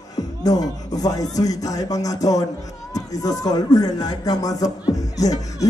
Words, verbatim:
No, vice sweet type and a ton. It's a skull real like Amazon. Yeah.